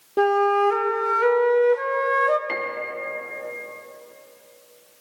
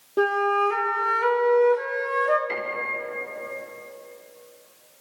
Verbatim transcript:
(no speech)